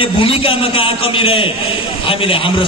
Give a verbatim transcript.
भूमिकामा कहाँ कमी रहे हामीले हाम्रो